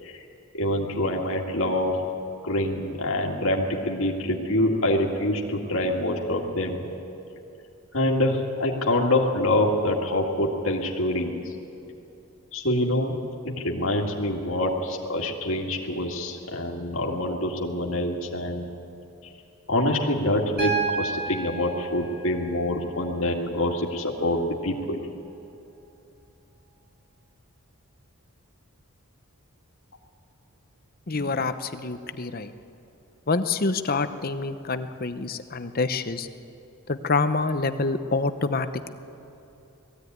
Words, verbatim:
Even though I might laugh, cring, and dramatically refuse, I refuse to try most of them. And uh, I kind of love that how food tells stories. So, you know, it reminds me what's uh, strange to us and normal to someone else. And honestly, that makes gossiping about food way more fun than gossips about the people. You are absolutely right. Once you start naming countries and dishes, the drama level automatically